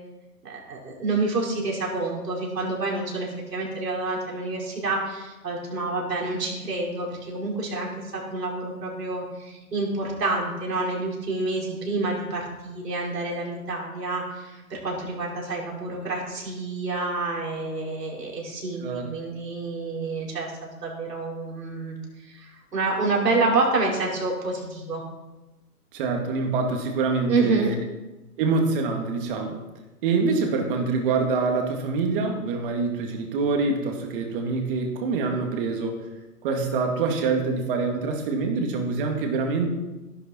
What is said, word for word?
ehm, non mi fossi resa conto fin quando poi non sono effettivamente arrivata davanti all'università, ho detto: "No vabbè, non ci credo", perché comunque c'era anche stato un lavoro proprio importante, no, negli ultimi mesi prima di partire e andare dall'Italia, per quanto riguarda, sai, la burocrazia e e simili. Cer Quindi, cioè è stato davvero un una una bella botta, ma in senso positivo. Certo, un impatto Mh-mh. sicuramente emozionante, diciamo. E invece per quanto riguarda la tua famiglia, ovvero magari i tuoi genitori, piuttosto che le tue amiche, come hanno preso questa tua scelta di fare un trasferimento, diciamo così, anche veramen